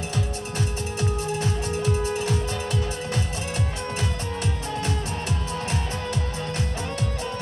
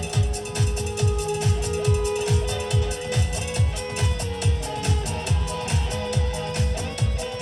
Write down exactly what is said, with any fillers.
(no speech)